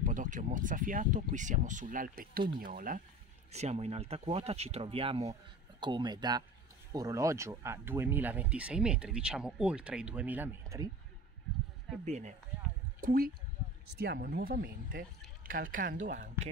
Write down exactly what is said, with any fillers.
Cappodocchio mozzafiato, qui siamo sull'Alpe Tognola, siamo in alta quota, ci troviamo come da orologio a duemilaventisei metri, diciamo oltre i duemila metri. Ebbene, qui stiamo nuovamente calcando anche